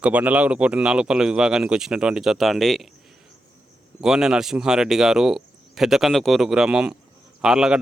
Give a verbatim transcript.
ఒక బండలాగుడు పోటీ నాలుగు పళ్ళ విభాగానికి వచ్చినటువంటి జత అండి. గోనె నరసింహారెడ్డి గారు, పెద్దకందుకూరు గ్రామం, ఆర్లగడ్డ